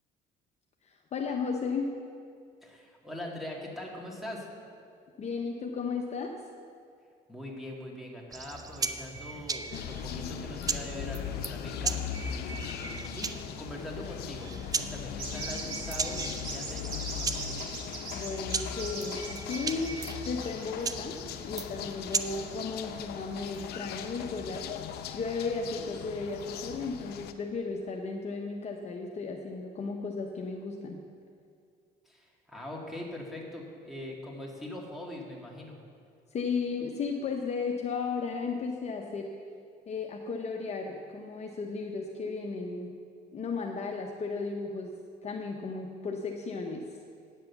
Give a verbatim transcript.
Hola José, Hola Andrea, ¿qué tal? ¿Cómo estás? bien, ¿y tú cómo estás? Muy bien, muy bien. Acá aprovechando lo poquito que nos queda de ver a Costa Rica y conversando contigo. Cuéntame, ¿qué tal has estado y qué has hecho? Bueno, pues aquí yo estoy en Bogotá y está haciendo como un clima muy extraño y pues llueve y hace sol, llueve y hace sol, entonces prefiero estar dentro de mi casa y estoy haciendo como cosas que me gustan. Ah, ok, perfecto. Eh, como estilo hobbies, me imagino. Sí, sí, pues de hecho ahora empecé a hacer, eh, a colorear como esos libros que vienen, no mandalas, pero dibujos también como por secciones.